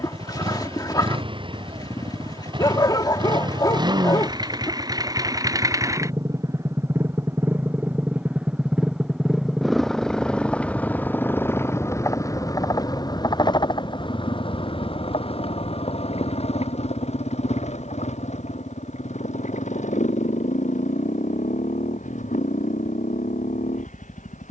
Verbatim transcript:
(no speech)